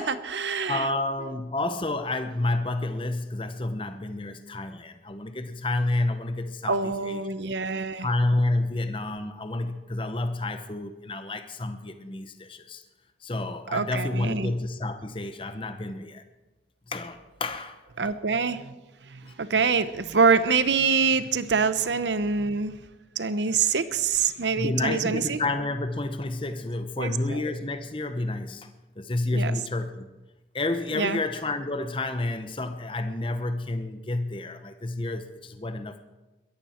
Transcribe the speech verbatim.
Um, also, I my bucket list because I still have not been there is Thailand. I want to get to Thailand. I want to get to Southeast Oh, Asia, yeah. Thailand and Vietnam. I want to get because I love Thai food and I like some Vietnamese dishes. So I definitely want to get to Okay. Southeast Asia. I've not been there yet. So Okay. Okay. For maybe two thousand twenty-six, it'd be maybe nice to get to twenty twenty-six. Thailand for twenty twenty-six for New Year's next year. It'd be nice because this year's gonna be Yes. Turkey. Every every Yeah. year I try and go to Thailand. Some I never can get there. Like this year, it just wasn't enough